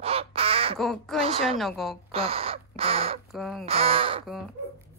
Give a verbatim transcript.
ごっくんしゅんのごっくん。ごっくん、ごっくん。